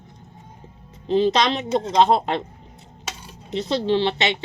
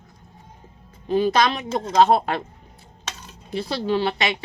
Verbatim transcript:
Um, kamot yung gaho. Ay, lisod mamatay